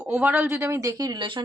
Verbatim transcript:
overall যদি আমি দেখি রিলেশন